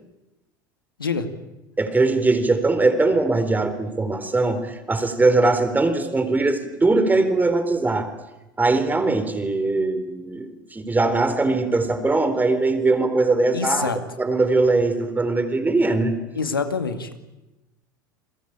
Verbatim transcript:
Diga. É porque hoje em dia a gente é tão, é tão bombardeado por informação, essas crianças já nascem tão desconstruídas que tudo querem problematizar. Aí, realmente, já nasce com a militância pronta, aí vem ver uma coisa dessa, ah, propaganda violência, propaganda que nem é, né? Exatamente.